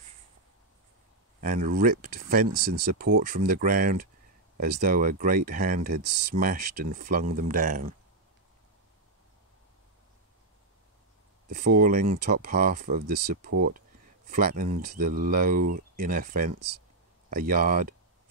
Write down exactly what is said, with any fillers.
and ripped fence and support from the ground as though a great hand had smashed and flung them down. The falling top half of the support flattened the low inner fence a yard